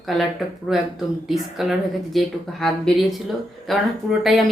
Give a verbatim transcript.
কালারটা পুরো একদম ডিসকালার হয়ে গেছে, যেটুকু হাত বেরিয়েছিল, কারণ পুরোটাই আমি